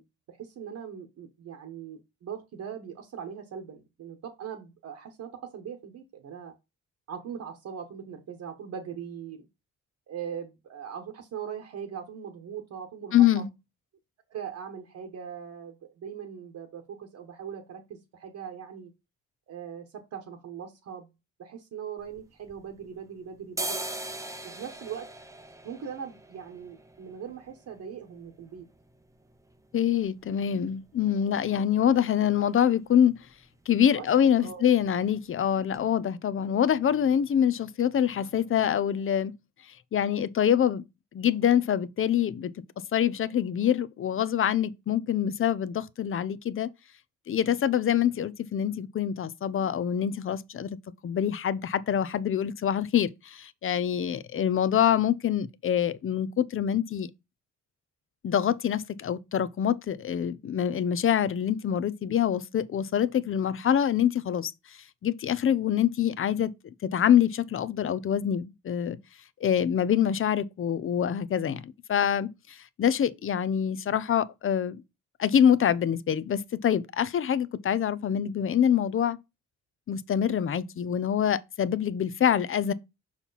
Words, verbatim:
باحس إن أنا م م يعني ضغطي ده بيأثّر عليها سلبًا، لإن الطاق أنا بابقى حاسة إن أنا طاقة سلبية في البيت، يعني أنا على طول متعصبة، على طول متنرفزة، على طول باجري، آآ ب على طول حاسة إن أنا ورايا حاجة، على طول مضغوطة، على طول مرهقة، اهم. مش قادرة أعمل حاجة، ب دايمًا ب بafocus أو باحاول أك أركّز في حاجة يعني آآ ثابتة عشان أخلّصها، باحس إن أنا ورايا مِيّة حاجة وباجري، باجري، باجري، باجري، وفي نفس الوقت ممكن أنا ب يعني من غير ما أحس أضايقهم في البيت. أوكي تمام، إمم، لأ يعني واضح إن الموضوع بيكون كبير أوي مأثّر آه. نفسيًا عليكِ، آه، لأ واضح طبعًا، واضح برضه إن أنتِ من الشخصيات الحساسة أو ال يعني الطيبة جدًا، فبالتالي بتتأثّري بشكل كبير، وغصب عنِّك ممكن بسبب الضغط اللي عليكِ ده يتسبب زي ما أنتِ قُلتِ في إن أنتِ بتكوني متعصبة، أو إن أنتِ خلاص مش قادرة تتقبّلي حد، حتى لو حد بيقول لِك صباح الخير، يعني الموضوع ممكن آآ من كتر ما أنتِ ضغطتِ نفسِك أو التراكمات آآ م المشاعر اللي أنتِ مرّيتِ بيها وص وصّلتِك للمرحلة إن أنتِ خلاص جبتِ آخرِك، وإن أنتِ عايزة ت تتعاملي بشكل أفضل أو توازني آآ آآ ما بين مشاعرِك و وهكذا يعني، فده شيء يعني صراحة آآ أكيد مُتعب بالنسبة لِك. بس طيب آخر حاجة كنت عايزة أعرفها منِّك بما إن الموضوع مستمر معاكِ وإن هو سبِّب لِك بالفعل أذى